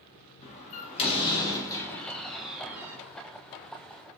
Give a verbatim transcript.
(no speech)